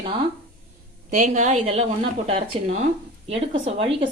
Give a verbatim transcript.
தேங்காய் இதெல்லாம் ஒன்றா போட்டு அரைச்சிடணும். எடுக்க வழிக்க